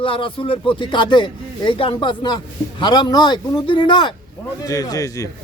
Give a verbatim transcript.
আল্লাহ রাসূলের প্রতি কাঁদে, এই গান বাজনা হারাম নয়, কোনোদিনই নয়। জি জি জি।